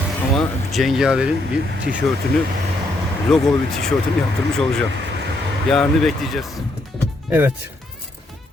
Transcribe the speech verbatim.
Ama Cengaver'in bir tişörtünü, logolu bir tişörtünü yaptırmış olacağım. Yarını bekleyeceğiz. Evet.